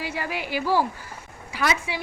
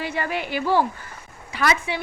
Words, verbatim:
হয়ে যাবে এবং থার্ড সেমি